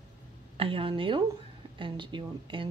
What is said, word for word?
a yarn needle and your end